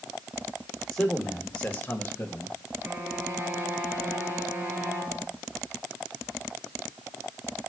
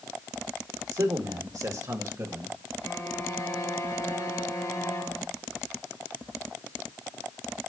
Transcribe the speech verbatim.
Civil man, says Thomas Goodman.